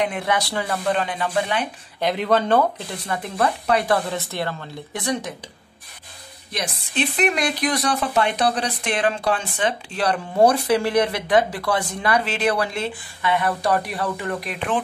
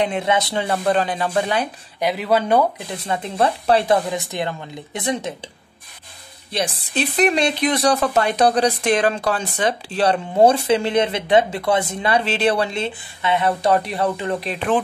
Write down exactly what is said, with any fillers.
an irrational number on a number line? Everyone know it is nothing but Pythagoras theorem only, isn't it? Yes, if we make use of a Pythagoras theorem concept, you are more familiar with that because in our video only I have taught you how to locate root